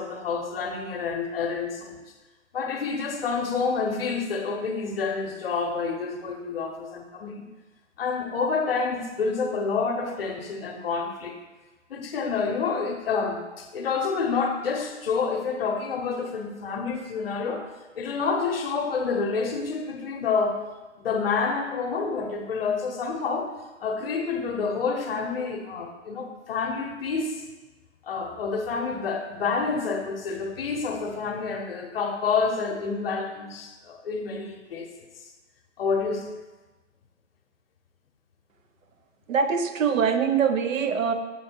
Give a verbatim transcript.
the house running errands, errands so much. But if he just comes home and feels that okay, he's done his job by just going to the office and coming, and over time this builds up a lot of tension and conflict, which can uh, you know it, um, it also will not just show if you're talking about the f- family scenario. It will not just show up in the relationship between the the man and woman, but it will also somehow uh, creep into the whole family, uh, you know, family peace, uh, or the family ba- balance, I would say, the peace of the family, and uh, can cause an imbalance uh, in many places. Or what do you say? That is true. I mean, the way uh,